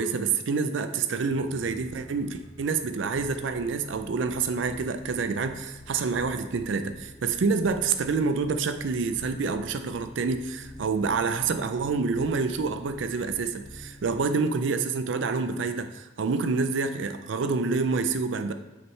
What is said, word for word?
بس في ناس بقى بتستغل نقطه زي دي، فاهم؟ في ناس بتبقى عايزه توعي الناس او تقول انا حصل معايا كده كذا يا جدعان، حصل معايا واحد اتنين تلاته. بس في ناس بقى بتستغل الموضوع ده بشكل سلبي او بشكل غلط تاني، او بقى على حسب اهواهم اللي هم ينشئوا اخبار كاذبه اساسا. الاخبار دي ممكن هي اساسا تعود عليهم بفايده، او ممكن الناس دي غرضهم اللي هم يثيروا بلبل.